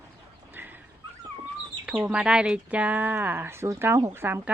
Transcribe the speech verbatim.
โทรมาได้เลยจ้าศูนย์เก้าหกสามเก้า